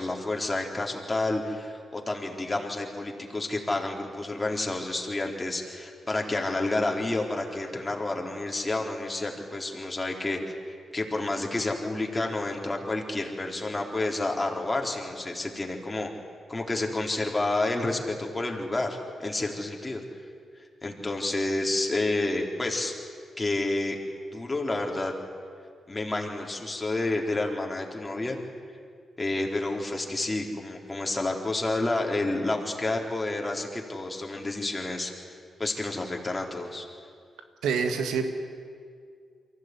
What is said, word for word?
la fuerza del caso tal, o también, digamos, hay políticos que pagan grupos organizados de estudiantes para que hagan algarabía o para que entren a robar a la universidad, una universidad que pues uno sabe que, que por más de que sea pública no entra cualquier persona pues a, a robar, sino se, se tiene como, como que se conserva el respeto por el lugar, en cierto sentido. Entonces, eh, pues, qué duro, la verdad, me imagino el susto de, de la hermana de tu novia, eh, pero uf, es que sí, como, como está la cosa, la, el, la búsqueda de poder hace que todos tomen decisiones pues que nos afectan a todos. Sí, sí, sí.